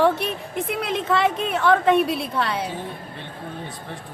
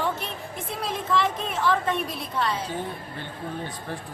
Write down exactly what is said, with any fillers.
कि इसी में लिखा है कि और कहीं भी लिखा है? बिल्कुल स्पष्ट